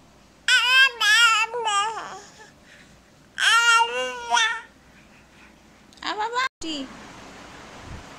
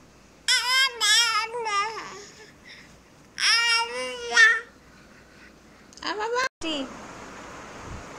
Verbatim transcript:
Apa, Pak?